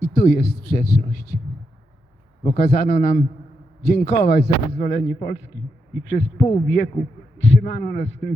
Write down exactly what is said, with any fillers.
I tu jest sprzeczność, bo kazano nam dziękować za wyzwolenie Polski i przez pół wieku trzymano nas w tym